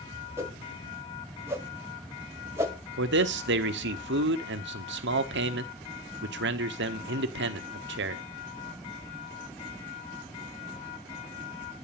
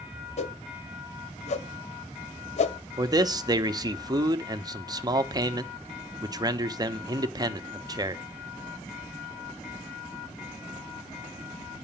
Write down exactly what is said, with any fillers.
For this they receive food and some small payment, which renders them independent of charity.